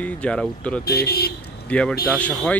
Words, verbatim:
যারা উত্তরাতে দিয়াবাড়িতে আসা হয়